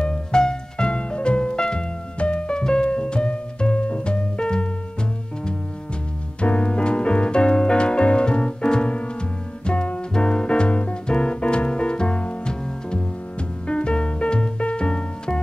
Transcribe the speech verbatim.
(no speech)